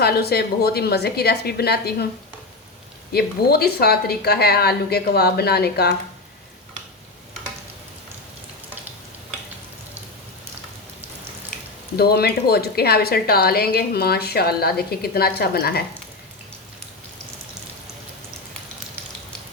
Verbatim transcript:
सालों से बहुत ही मज़े की रेसिपी बनाती हूँ। ये बहुत ही स्वाद तरीका है आलू के कबाब बनाने का। दो मिनट हो चुके हैं, अब इसे उल्टा लेंगे। माशाल्लाह देखिए कितना अच्छा बना है।